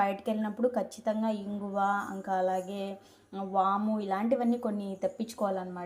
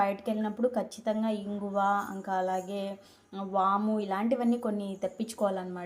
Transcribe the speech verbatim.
బయటకు వెళ్ళినప్పుడు ఖచ్చితంగా ఇంగువ ఇంకా అలాగే వాము ఇలాంటివన్నీ కొన్ని తెప్పించుకోవాలన్నమాట.